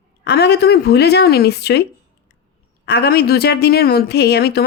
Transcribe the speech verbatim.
আমাকে তুমি ভুলে যাওনি নিশ্চয়ই? আগামী দু চার দিনের মধ্যেই আমি তোমার